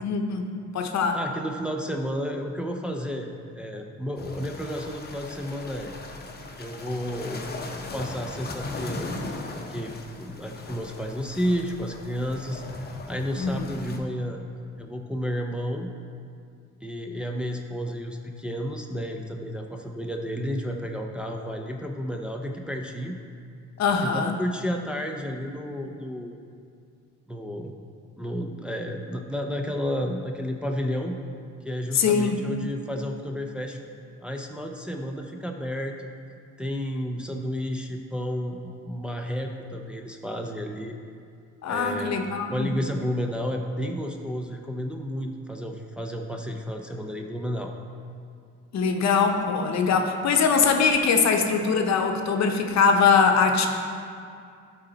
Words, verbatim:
Hum, pode Ah, falar. aqui no final de semana, o que eu vou fazer? É, mo- a minha programação do final de semana é: eu vou passar a sexta-feira aqui, aqui com meus pais no sítio, com as crianças. Aí no sábado de manhã eu vou com o meu irmão e, e a minha esposa e os pequenos, né? Ele também tá com a família dele. A gente vai pegar o carro, vai ali para Blumenau, que é aqui pertinho, e vamos Aham. curtir a tarde ali no, no, no, no, é, na, naquela, naquele pavilhão, que é justamente Sim. onde faz a Oktoberfest. Aí esse final de semana fica aberto, tem sanduíche, pão, marreco também eles fazem ali, Ah, que é, legal. uma linguiça Blumenau, é bem gostoso, recomendo muito fazer, um- fazer um passeio de final de semana ali em Blumenau. Legal, pô, legal. Pois eu não sabia que essa estrutura da Oktober ficava ati-